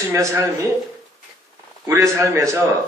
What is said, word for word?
삶의 우리의 삶에서